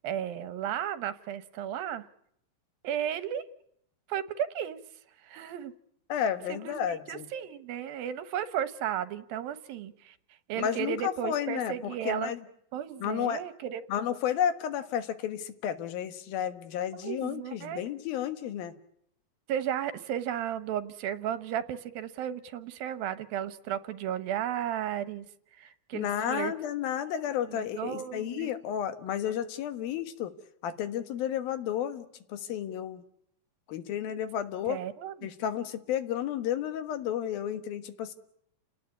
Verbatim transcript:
É, lá na festa lá, ele foi porque quis. É Simplesmente verdade. assim, né? Ele não foi forçado. Então, assim, ele Mas querer nunca depois foi, né? perseguir Porque ela. né, Pois mas não é, é, querer. mas não foi da época da festa que eles se pegam, já, isso já, é- já é de Pois antes, bem é. de antes, né? Você já, você já andou observando? Já pensei que era só eu que tinha observado aquelas trocas de olhares, aqueles flertes Nada, nada, garota. dos E- Isso aí, dois. ó, mas eu já tinha visto até dentro do elevador. Tipo assim, eu entrei no elevador, Sério, eles amiga? estavam se pegando dentro do elevador. E eu entrei, tipo assim.